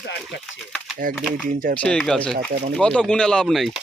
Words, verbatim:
এক দুই তিন চার ঠিক আছে, কত গুণে লাভ নাই।